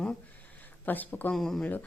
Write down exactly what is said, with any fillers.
పసుపు కుంకుమలు